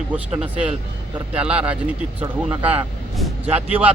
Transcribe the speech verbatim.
गोष्ट नसेल तर त्याला राजनीतीत चढवू नका. जातीवाद